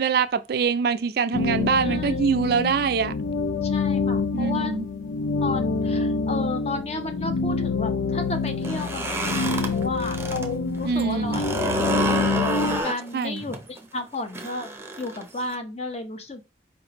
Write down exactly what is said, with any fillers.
เวลากับตัวเองบางทีการทำงานบ้านมันก็ฮีลเราได้อะ ใช่ค่ะ เพอืราะว่าม ตอน เอ่อ ตอนเนี้ยมันก็พูดถึงแบบถ้าจะไปเที่ยวมันก็ดีเพราะว่าเรารู้อืสึกว่าเราอาจจะไม่ได้ การใช่ได้หยุดได้พักผ่อนก็อยู่กับบ้านก็เลยรู้สึก